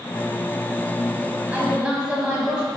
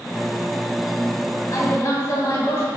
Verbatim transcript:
I would knock them my butt.